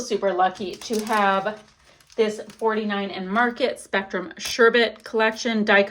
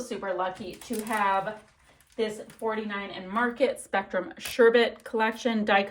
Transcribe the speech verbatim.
super lucky to have this forty-nine and Market Spectrum Sherbet collection, die